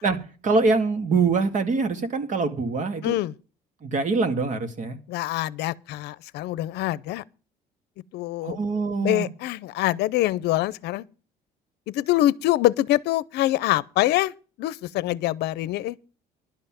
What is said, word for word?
Nah, kalau yang buah tadi harusnya kan kalau buah itu Mmm. nggak ilang dong harusnya? Nggak ada, Kak, sekarang udah nggak ada. Itu be Oh. ah, nggak ada deh yang jualan sekarang. Itu tuh lucu bentuknya tuh kayak apa ya? Duh susah ngejabarinnya, eh.